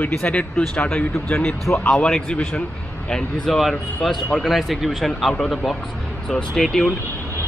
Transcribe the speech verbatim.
We decided to start our YouTube journey through our exhibition, and this is our first organized exhibition out of the box. So stay tuned.